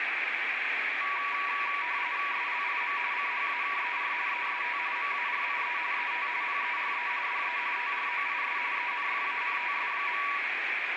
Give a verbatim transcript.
(no speech)